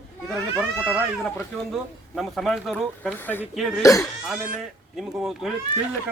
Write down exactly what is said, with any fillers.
ಇದರಲ್ಲಿ ಬರೆದು ಕೊಟ್ಟಾರ. ಇದನ್ನ ಪ್ರತಿಯೊಂದು ನಮ್ಮ ಸಮಾಜದವರು ಕರೆಕ್ಟಾಗಿ ಕೇಳ್ರಿ. ಆಮೇಲೆ ನಿಮ್ಗೆ ತಿಳಿಲಿಕ್ಕೆ